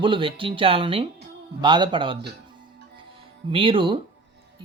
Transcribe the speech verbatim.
డబ్బులు వెచ్చించాలని బాధపడవద్దు. మీరు